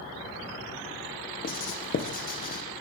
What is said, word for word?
(no speech)